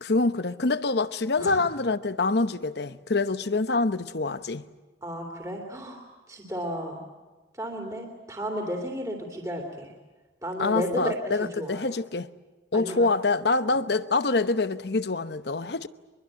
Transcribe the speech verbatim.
그건 그래. 근데 또 막 주변 사람들한테 나눠주게 돼. 그래서 주변 사람들이 좋아하지. 아, 그래? 헉, 진짜 짱인데? 다음에 내 생일에도 기대할게. 나는 알았어. 내가 레드벨벳을 그때 좋아해. 해줄게. 어, 좋아. 알려줘. 나, 나, 나, 나- 나도 레드벨벳 되게 좋아하는데 너 해줄